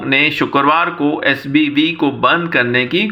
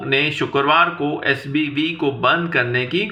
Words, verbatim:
ने शुक्रवार को एस बी वी को बंद करने की